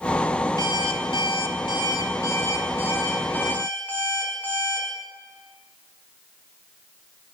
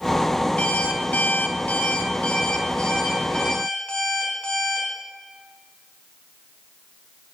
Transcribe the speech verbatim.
(no speech)